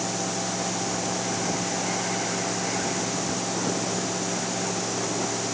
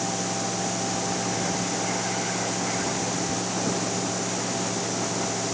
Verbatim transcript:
(no speech)